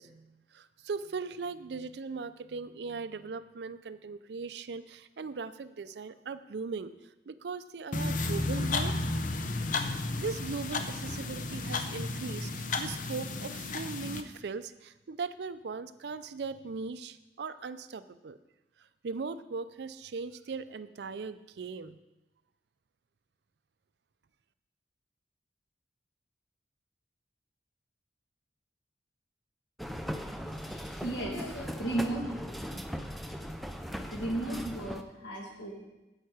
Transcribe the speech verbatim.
So fields like digital marketing, A I development, content creation, and graphic design are blooming because they allow global work. This global accessibility has increased the scope of so many fields that were once considered niche or unstoppable. Remote work has changed their entire game. Yes, remote, remote work has opened